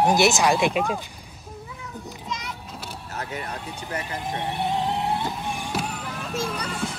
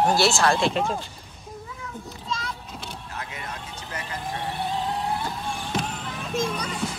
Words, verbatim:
Dễ sợ thiệt cái chứ.